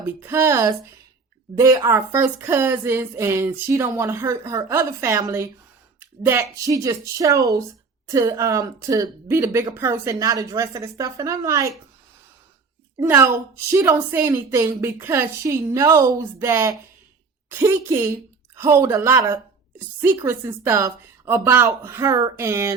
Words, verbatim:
because they are first cousins and she don't want to hurt her other family, that she just chose to um to be the bigger person, not address it and stuff. And I'm like, no, she don't say anything because she knows that Keke hold a lot of secrets and stuff about her and